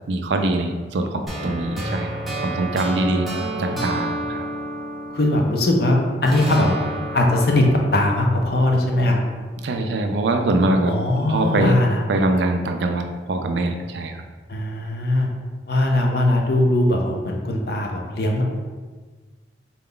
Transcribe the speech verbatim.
มีข้อดีในส่วนของตรงนี้ใช่ความทรงจำดีๆจากตาครับคือแบบรู้สึกว่าอันนี้ก็แบบอาจจะสนิทกับตามากกว่าพ่อเลยใช่ไหมครับใช่ใช่เพราะว่าส่วนมากพ่อไปไปทำงานต่างจังหวัดพ่อกับแม่ใช่ครับว่าแล้วว่าแล้วดูดูแบบเหมือนคุณตาแบบเลี้ยงแบบ